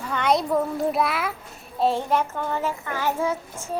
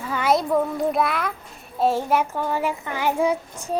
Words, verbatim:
High বন্ধুরা, এই দেখো আমাদের কাজ হচ্ছে।